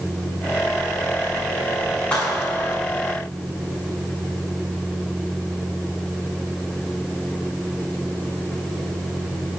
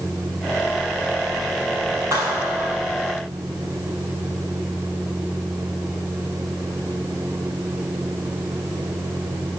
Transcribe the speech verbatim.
(no speech)